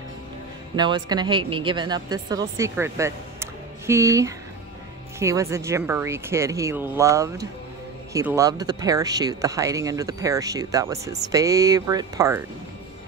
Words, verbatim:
Noah's gonna hate me giving up this little secret, but he he was a Gymboree kid. He loved he loved the parachute, the hiding under the parachute. That was his favorite part.